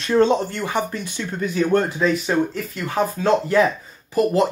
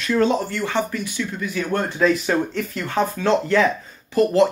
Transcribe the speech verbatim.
I'm sure a lot of you have been super busy at work today, so if you have not yet put what